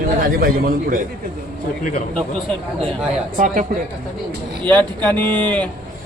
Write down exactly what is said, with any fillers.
झाली पाहिजे म्हणून पुढे डॉक्टर साहेब पुढे या ठिकाणी